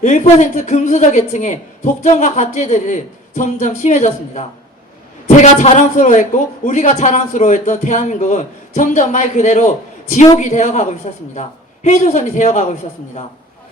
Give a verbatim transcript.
일 퍼센트 금수저 계층의 독점과 갑질들이 점점 심해졌습니다. 제가 자랑스러워했고 우리가 자랑스러워했던 대한민국은 점점 말 그대로 지옥이 되어가고 있었습니다. 헬조선이 되어가고 있었습니다.